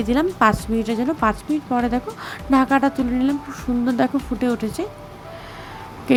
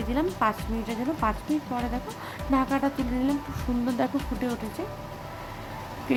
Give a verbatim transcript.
দিলাম পাঁচ মিনিটের জন্য। পাঁচ মিনিট পরে দেখো ঢাকাটা তুলে নিলাম, খুব সুন্দর দেখো ফুটে উঠেছে।